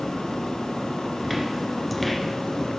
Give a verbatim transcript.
(no speech)